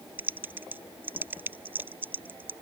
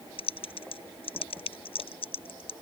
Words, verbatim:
(no speech)